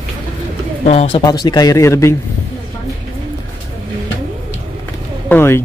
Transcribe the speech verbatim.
Oh, sapatos ni Kyrie Irving. Oy.